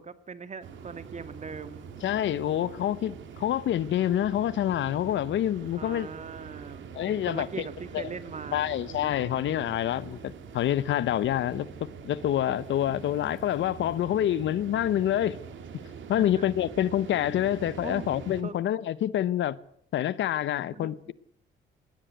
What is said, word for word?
ก็เป็นแค่ตัวในเกมเหมือนเดิมใช่โอ้เขาคิดเขาก็เปลี่ยนเกมนะเขาก็ฉลาดเขาก็แบบเฮ้ยมันก็ไม่เอ้ยจะแบบเกมที่เคยเล่นมาใช่ใช่คราวนี้อะไรแล้วคราวนี้คาดเดายากแล้วแล้วตัวตัวตัวร้ายก็แบบว่าปลอมตัวเข้าไปอีกเหมือนภาคหนึ่งเลยภาคหนึ่งจะเป็นเป็นคนแก่ใช่ไหมแต่ภาคสองเป็นคนนั้นที่เป็นแบบใส่หน้ากากอ่ะคน